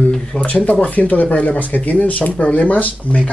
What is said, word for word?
El ochenta por ciento de problemas que tienen son problemas mecánicos.